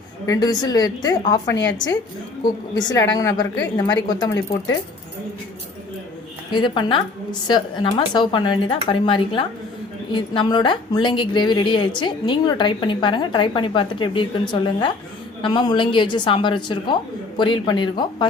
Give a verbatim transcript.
ரெண்டு விசில் எடுத்து ஆஃப் பண்ணியாச்சு. குக் விசில் அடங்கின பிறகு இந்த மாதிரி கொத்தமல்லி போட்டு இது பண்ணால் ச நம்ம சர்வ் பண்ண வேண்டியதாக பரிமாறிக்கலாம். இது நம்மளோட முள்ளங்கி கிரேவி ரெடி ஆயிடுச்சு. நீங்களும் ட்ரை பண்ணி பாருங்கள். ட்ரை பண்ணி பார்த்துட்டு எப்படி இருக்குன்னு சொல்லுங்கள். நம்ம முள்ளங்கி வச்சு சாம்பார் வச்சுருக்கோம், பொரியல் பண்ணியிருக்கோம்.